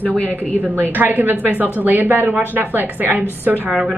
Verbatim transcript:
No way I could even like try to convince myself to lay in bed and watch Netflix. Like I'm so tired. I'm gonna